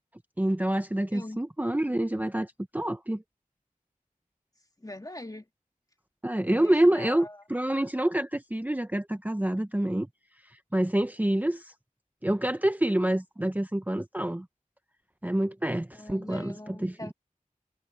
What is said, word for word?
Então, acho que daqui a Sim, cinco anos a gente vai estar, tipo, top. verdade. É, eu Vai mesma, eu estar. provavelmente não quero ter filho, já quero estar casada também, mas sem filhos. Eu quero ter filho, mas daqui a cinco anos não. É muito perto, cinco anos pra ter filho.